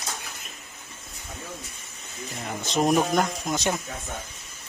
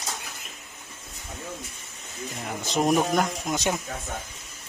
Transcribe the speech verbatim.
Yan, sunog na mga sir.